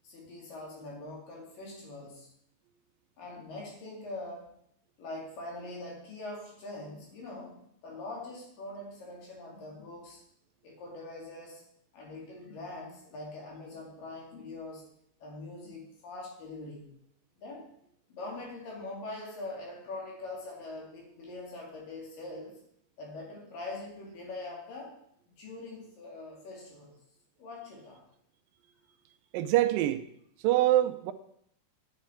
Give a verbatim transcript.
cities also the local festivals. And next thing, uh, like finally the key of strengths, you know, the largest product selection of the books, eco devices, and little brands like Amazon Prime Videos, the music, fast delivery. Then dominated the mobiles, uh, electronicals, and uh, big billions of the day sales, the better price to delay of the during uh, festivals. What you thought? Exactly. So